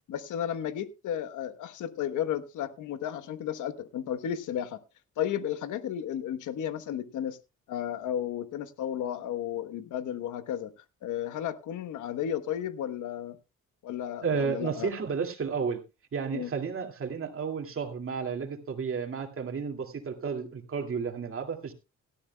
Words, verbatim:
بس انا لما جيت آه، احسب طيب ايه الرياضات اللي هتكون متاحه، عشان كده سالتك، فانت قلت لي السباحه. طيب الحاجات ال- ال- الشبيهه مثلا للتنس، آه، او تنس طاوله او البادل وهكذا، آه، هل هتكون عاديه طيب ولا ولا ولا آه، لا؟ نصيحة بلاش في الأول، يعني مم. خلينا خلينا أول شهر مع العلاج الطبيعي، مع التمارين البسيطة، الكار- الكارديو اللي هنلعبها في